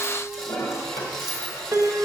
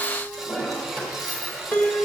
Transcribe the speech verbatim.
(no speech)